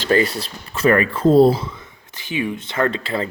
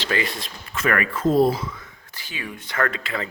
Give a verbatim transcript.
space is very cool. It's huge. It's hard to kind of